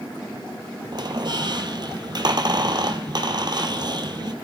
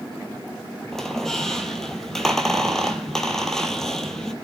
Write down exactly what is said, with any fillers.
(no speech)